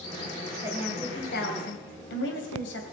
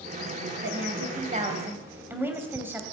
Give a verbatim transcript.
But yeah, we can, um, and we must finish up